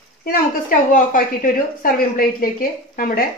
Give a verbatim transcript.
ഇനി നമുക്ക് stove off ആക്കിയിട്ട് ഒരു സർവിംഗ് പ്ലേറ്റിലേക്ക് നമ്മുടെ